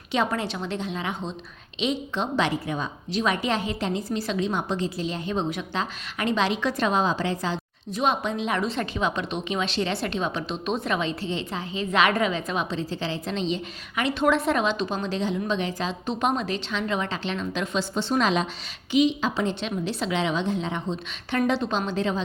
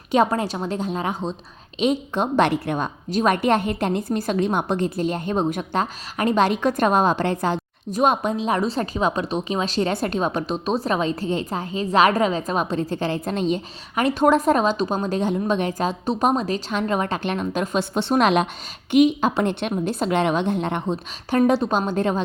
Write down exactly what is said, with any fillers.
की आपण याच्यामध्ये घालणार आहोत एक कप बारीक रवा। जी वाटी आहे त्यानेच मी सगळी मापं घेतलेली आहे बघू शकता। आणि बारीकच रवा वापरायचा, जो आपण लाडूसाठी वापरतो किंवा शिऱ्यासाठी वापरतो तोच रवा इथे घ्यायचा आहे। जाड रव्याचा वापर इथे करायचा नाही आहे। आणि थोडासा रवा तुपामध्ये घालून बघायचा। तुपामध्ये छान रवा टाकल्यानंतर फसफसून आला की आपण याच्यामध्ये सगळा रवा घालणार आहोत। थंड तुपामध्ये रवा